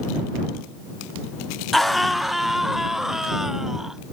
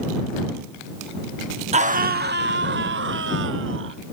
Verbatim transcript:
(no speech)